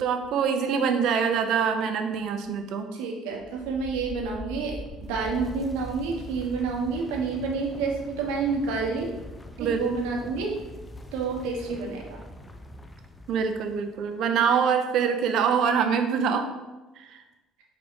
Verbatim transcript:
तो आपको इजीली बन जाएगा, ज़्यादा मेहनत नहीं है उसमें। तो ठीक है, तो फिर मैं यही बनाऊंगी, दाल मखनी बनाऊंगी, खीर बनाऊंगी, पनीर पनीर की रेसिपी तो मैंने निकाल ली, वो बना दूंगी तो टेस्टी बनेगा। बिल्कुल बिल्कुल बनाओ और फिर खिलाओ और हमें बुलाओ।